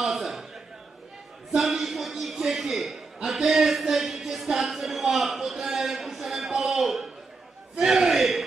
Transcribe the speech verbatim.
Za východní Čechy a D S C Česká Třebová pod trenérem Dušanem Palou Filip!